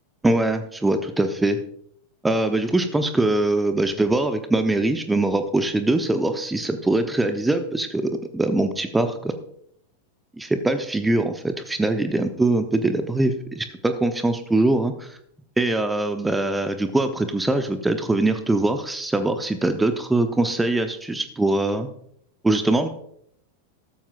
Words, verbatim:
Ouais, je vois tout à fait. Heu, bah, du coup, je pense que, bah, je vais voir avec ma mairie, je vais me rapprocher d'eux, savoir si ça pourrait être réalisable parce que, bah, mon petit parc, heu, il fait pas le figure, en fait. Au final, il est un peu un peu délabré et je fais pas confiance toujours, hein et heu, bah, du coup, après tout ça, je vais peut-être revenir te voir, savoir si tu as d'autres conseils, astuces pour, heu, pour justement